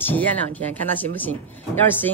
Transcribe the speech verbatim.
体验两天，看他行不行。要是行。